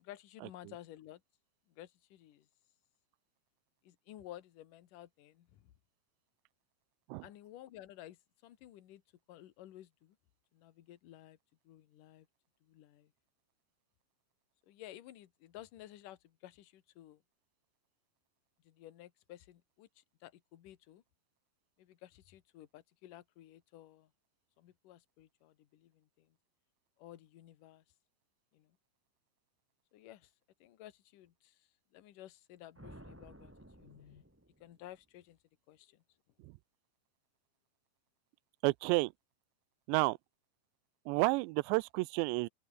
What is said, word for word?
Gratitude Okay. matters a lot. Gratitude is is inward, is a mental thing, and in one way or another, it's something we need to call, always do to navigate life, to grow in life, to do life. So yeah, even it, it doesn't necessarily have to be gratitude to the, your next person, which that it could be to maybe gratitude to a particular creator. Some people are spiritual; they believe in things, or the universe. You know. So yes, I think gratitude. Let me just say that briefly about gratitude. You can dive straight into the questions. Okay. Now, why the first question is